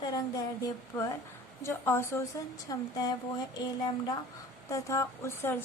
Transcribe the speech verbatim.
तरंगदैर्ध्य पर जो अवशोषण क्षमता है वो है ए लैम्डा तथा उत्सर्जन